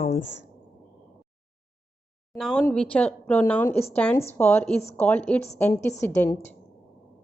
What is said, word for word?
Nouns. Noun which a pronoun stands for is called its antecedent.